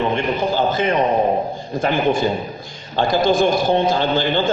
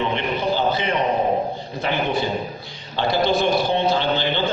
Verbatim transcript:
On va répondre après, on, on confirme. À quatorze heures trente, on a une